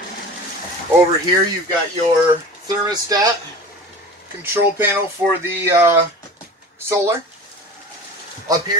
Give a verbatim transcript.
Over here you've got your thermostat control panel for the uh, solar. Up here